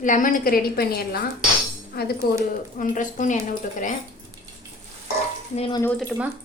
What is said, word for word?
லெமனுக்கு ready பண்ணிடலாம். அதுக்கு ஒரு ஒன்றரை ஸ்பூன் எண்ணெய் விட்டுக்கிறேன். இன்னும் கொஞ்சம் ஊற்றட்டுமா?